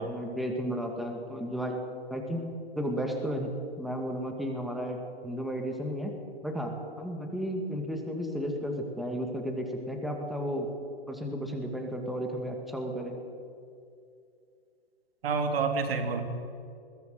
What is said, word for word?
Creatine बढ़ाता है। तो जो आई आई थिंक, देखो बेस्ट तो है, मैं बोलूंगा कि हमारा हिंदू मेडिटेशन ही है। बट हाँ, हम बाकी कंट्रीज के भी सजेस्ट कर सकते हैं, यूज करके देख सकते हैं, क्या पता वो पर्सन टू पर्सन डिपेंड करता हो और एक हमें अच्छा वो करे। हाँ वो तो आपने सही बोला।